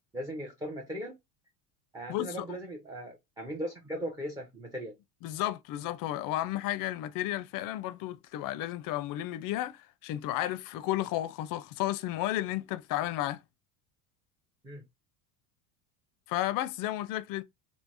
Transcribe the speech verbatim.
لازم يختار ماتيريال. عندنا بص برضه لازم يبقى عاملين دراسه جدوى كويسه في الماتيريال. بالظبط بالظبط، هو هو اهم حاجه الماتيريال فعلا برضو تبقى لازم تبقى ملم بيها، عشان تبقى عارف كل خوا- خصا- خصائص المواد اللي انت بتتعامل معاها. مم. فبس زي ما قلت لك